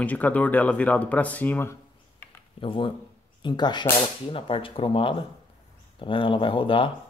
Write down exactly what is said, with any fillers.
O indicador dela virado para cima. Eu vou encaixar ela aqui na parte cromada. Tá vendo? Ela vai rodar.